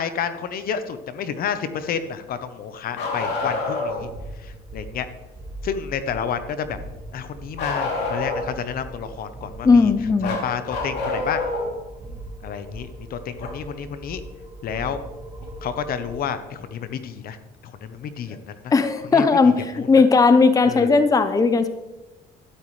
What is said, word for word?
รายการคนนี้เยอะสุดแต่ไม่ถึง ห้าสิบเปอร์เซ็นต์ นะก็ต้องโมฆะไปวันพรุ่งนี้อะไรเงี้ยซึ่งในแต่ละวันก็จะแบบคนนี้มาวันแรกนะครับจะแนะนำตัวละครก่อนว่ามีสายปลาตัวเต็งคนไหนบ้างอะไรอย่างนี้มีตัวเต็งคนนี้คนนี้คนนี้แล้วเขาก็จะรู้ว่าไอ้คนนี้มันไม่ดีนะคนนั้นมันไม่ดีอย่างนั้นนะมีการมีการใช้เส้นสายมีการ